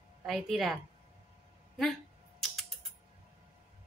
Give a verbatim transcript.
Baik tidak? Nah,